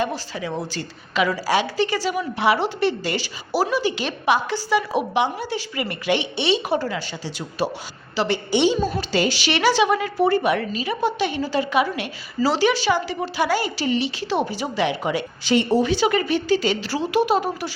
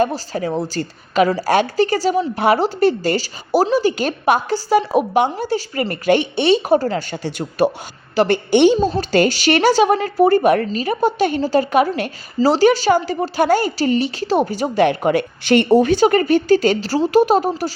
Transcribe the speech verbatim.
ব্যবস্থা নেওয়া উচিত। কারণ একদিকে যেমন ভারত বিদ্বেষ, অন্যদিকে পাকিস্তান ও বাংলাদেশ প্রেমিকরাই এই ঘটনার সাথে যুক্ত। তবে এই মুহূর্তে সেনা জওয়ানের পরিবার নিরাপত্তাহীনতার কারণে নদিয়ার শান্তিপুর থানায় একটি লিখিত অভিযোগ দায়ের করে। সেই অভিযোগের ভিত্তিতে দ্রুত তদন্ত